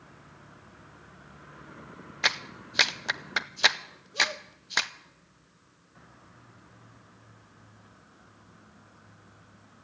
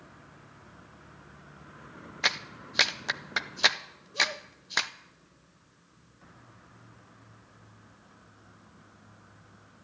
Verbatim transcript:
(no speech)